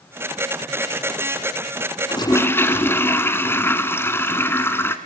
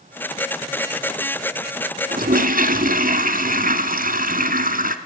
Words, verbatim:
(no speech)